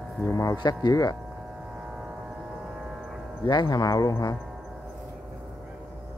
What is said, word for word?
Nhiều màu sắc dữ à. Dái hai màu luôn hả?